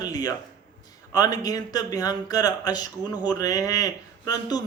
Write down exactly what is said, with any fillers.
लिया। अनगिनत भयंकर अशकून हो रहे हैं, परंतु